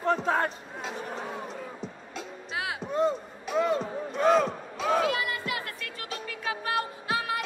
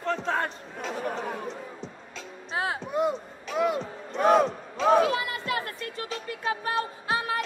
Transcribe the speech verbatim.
Fantástico! Ah. Oh, oh, oh, oh. E Anastácia sentiu do pica-pau.